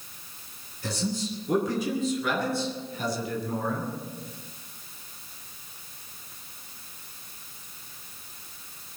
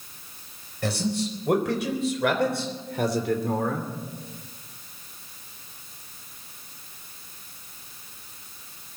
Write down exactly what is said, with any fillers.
Essence? Wood pigeons? Rabbits? Hazarded Nora.